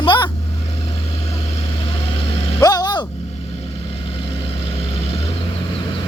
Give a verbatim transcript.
Ba? Oh, oh.